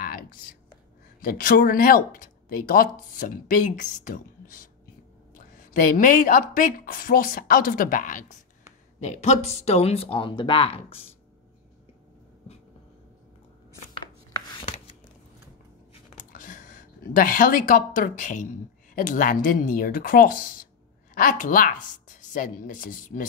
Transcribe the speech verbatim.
bags. The children helped. They got some big stones. They made a big cross out of the bags. They put stones on the bags. The helicopter came. It landed near the cross. At last, said Missus Miss